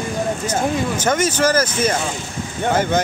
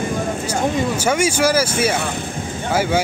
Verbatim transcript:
छब्बीस वर्ष थिया भाई भाई